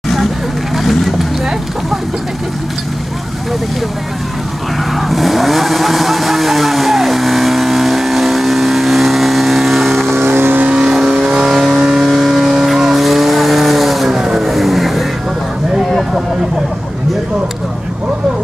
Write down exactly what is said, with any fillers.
Je to, ono to